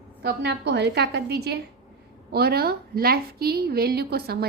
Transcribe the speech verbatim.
तो अपने आप को हल्का कर दीजिए और लाइफ की वैल्यू को समझ